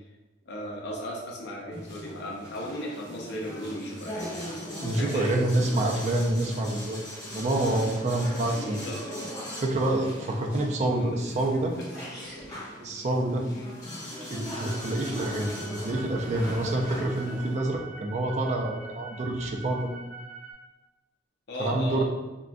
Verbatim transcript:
Uh, als, als, als marketing, sorry, maar hou het niet van concentreren op product. Dus ik wil helemaal niet smart werden, niet smart worden. Normaal, maar فكرة فكرتني بصاوي الصاوي ده الصاوي ده تلاقيه في الأغاني تلاقيه في الأفلام يعني مثلا فاكر فيلم الفيل الأزرق كان هو طالع كان عامل دور الشيطان كان عامل دور